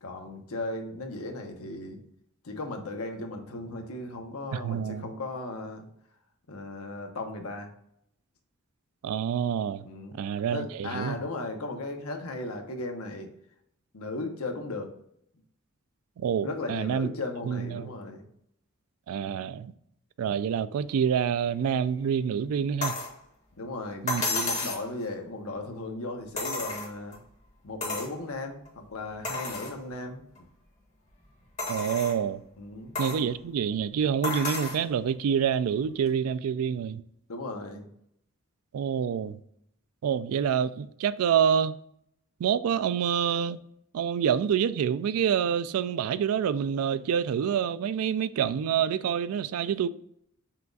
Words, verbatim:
Còn chơi nó dễ này thì chỉ có mình tự gây cho mình thương thôi, chứ không có, mình sẽ không có ờ, tông người ta. Ồ, Ừ. à ra là Nó, à vậy. đúng rồi, có một cái rất hay là cái game này nữ chơi cũng được, rất Ồ, là à nhiều nam nữ chơi môn này, đúng rồi. à rồi vậy là có chia ra nam riêng nữ riêng nữa ha. Đúng rồi, Ừ. thì một đội như vậy, một đội thường thường vô thì sẽ gồm à, một nữ bốn nam, hoặc là hai nữ năm nam. Ồ, Ừ. nghe có vẻ thú vị nhỉ, chứ không có như mấy môn khác là phải chia ra nữ chơi riêng nam chơi riêng rồi. Đúng rồi. Ồ, ồ vậy là chắc ờ, mốt á ông, ờ, ông ông dẫn tôi giới thiệu mấy cái ờ, sân bãi chỗ đó rồi mình ờ, chơi thử ờ, mấy mấy mấy trận ờ, để coi nó là sao chứ tôi